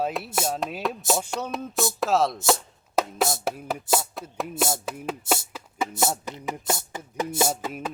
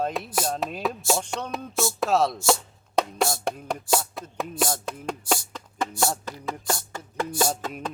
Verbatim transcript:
সবাই জানে বসন্তকাল, দিনাধীন তাক দিনাধীন, দিনাধীন তাক দিনাধীন।